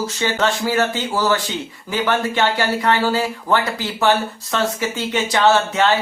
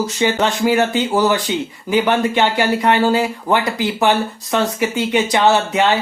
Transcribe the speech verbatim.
कुरुक्षेत्र, लक्ष्मीरथी, उर्वशी। निबंध क्या क्या लिखा है इन्होंने? वट पीपल, संस्कृति के चार अध्याय,